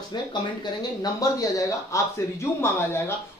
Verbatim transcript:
box में comment करेंगे, number दिया जाएगा, आपसे रिज्यूम मांगा जाएगा